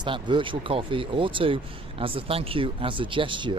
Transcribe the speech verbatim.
that virtual coffee or two as a thank you, as a gesture